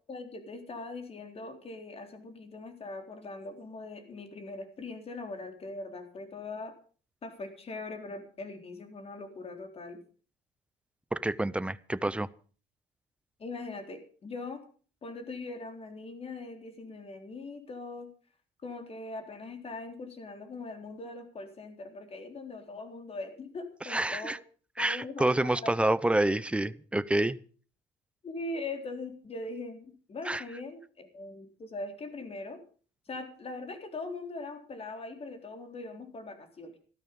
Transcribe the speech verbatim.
Pues yo te estaba diciendo que hace poquito me estaba acordando como de mi primera experiencia laboral, que de verdad fue toda, o sea, fue chévere, pero el inicio fue una locura total. ¿Por qué? Cuéntame, ¿qué pasó? Imagínate, yo, ponte tú, yo era una niña de diecinueve añitos, como que apenas estaba incursionando como en el mundo de los call centers, porque ahí es donde todo el mundo entra, donde todo, todos los Todos jóvenes hemos pasado por arrancan. ahí, sí, ok. Sí, entonces yo dije, bueno, está bien, eh, tú sabes que primero, o sea, la verdad es que todo el mundo era pelado ahí porque todo el mundo íbamos por vacaciones.